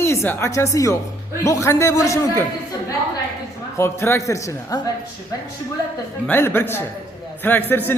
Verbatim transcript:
esa akasi yo'q. Bu qanday bo'lishi mumkin? Xo'p, traktorchini, ha? Bir kishi, bir kishi bo'ladi. Mayli, bir kishi. Traktorchini